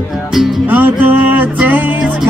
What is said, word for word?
Yeah. Oh, the days